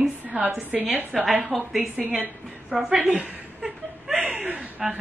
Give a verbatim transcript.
how to sing it, so I hope they sing it properly. Okay.